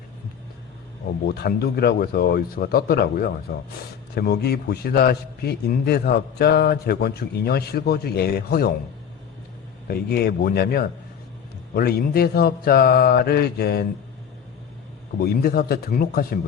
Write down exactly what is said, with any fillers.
어, 뭐 단독이라고 해서 뉴스가 떴더라고요. 그래서 제목이 보시다시피 임대사업자 재건축 이 년 실거주 예외 허용. 그러니까 이게 뭐냐면 원래 임대사업자를 이제 그 뭐 임대사업자 등록하신 분